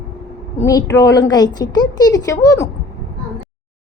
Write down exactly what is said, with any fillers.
Meet റോളും കഴിച്ചിട്ട് തിരിച്ചു പോന്നു.